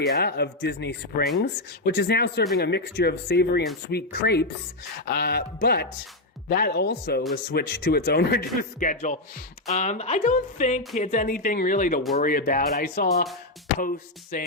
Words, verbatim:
of Disney Springs, which is now serving a mixture of savory and sweet crepes, uh, but that also was switched to its own reduced schedule. Um, I don't think it's anything really to worry about. I saw posts saying